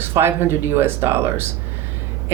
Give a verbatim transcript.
five hundred U S dollars.